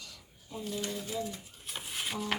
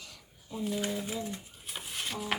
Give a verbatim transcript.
오늘은 어,